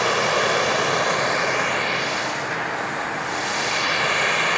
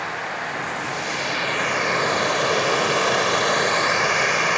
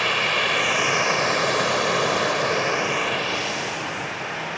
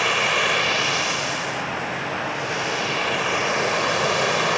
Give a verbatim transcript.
(no speech)